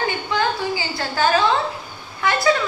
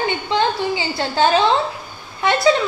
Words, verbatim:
Nipa, kung yan chantaro. Hai chana